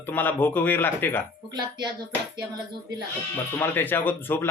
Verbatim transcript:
तुम्हाला भूक वगैरे लागते का? भूक लागते, झोप लागते, मला झोप बी लागते. बरं, तुम्हाला त्याच्या अगोदर झोप